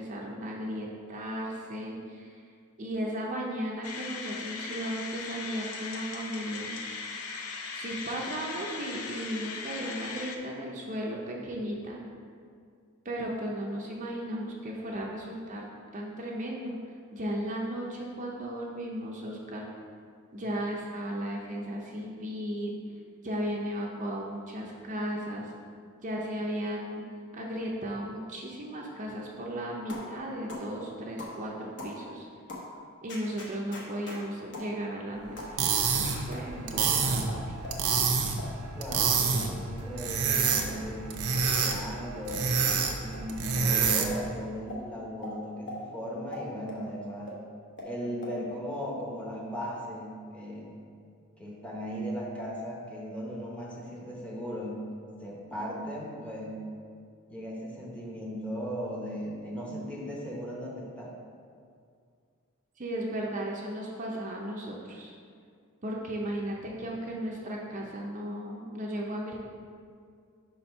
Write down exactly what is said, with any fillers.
empezaron a agrietarse y esa mañana que nosotros íbamos de salida con la familia, sí pasamos y, y vimos que había una grieta en el suelo pequeñita, pero pues no nos imaginamos que fuera a resultar tan tremendo. Ya en la noche cuando volvimos, Oscar, ya estaba la defensa civil, ya habían evacuado muchas casas, ya se habían agrietado muchísimas casas por la mitad de dos, tres, cuatro pisos y nosotros no podíamos llegar a la nuestra. Fue impresionante. El alboroto que se forma y bueno, además el ver como, como las bases que, que están ahí de las casas, que es donde uno más se siente seguro, se parten, pues llega ese sentimiento de, de no sentirte seguro en donde estás. Sí, es verdad, eso nos pasaba a nosotros, porque imagínate que aunque nuestra casa no, no llegó a